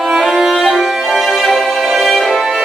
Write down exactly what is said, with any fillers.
(no speech)